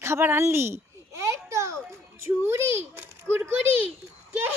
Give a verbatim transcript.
খাবার আনলি? এই তো ঝুড়ি কুরকুরি